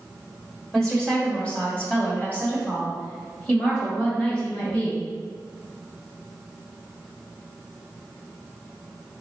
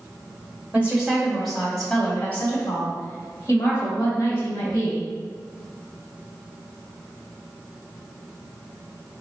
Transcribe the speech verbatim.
Mister Sagamore saw his fellow have such a fall. He marvelled what knight he might be.